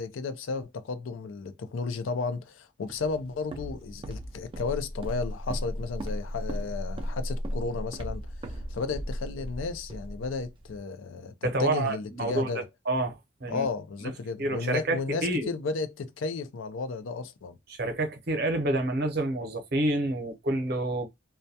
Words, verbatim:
كده بسبب تقدم التكنولوجي طبعا، وبسبب برضو إز- الكوارث الطبيعية اللي حصلت مثلا زي ح- حادثة كورونا مثلا. فبدأت تخلي الناس يعني بدأت آه، تتجه تتوعى للاتجاه الموضوع ده. ده اه إن اه بالظبط ناس كده، كتير والنا- وشركات والناس كتير كتير بدأت تتكيف مع الوضع ده أصلا. شركات كتير قالت بدل ما ننزل موظفين وكله